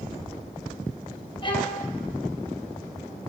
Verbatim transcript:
(no speech)